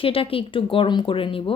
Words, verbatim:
সেটাকে একটু গরম করে নিব।